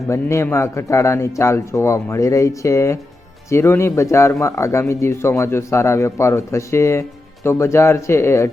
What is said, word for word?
બંનેમાં ઘટાડાની ચાલ જોવા મળી રહી છે। શેરોની બજારમાં આગામી દિવસોમાં જો સારા વેપારો થશે તો બજાર છે એ